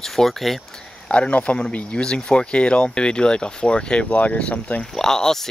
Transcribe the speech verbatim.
It's four K. I don't know if I'm gonna be using four K at all. Maybe do like a four K vlog or something. Well, I'll, I'll see.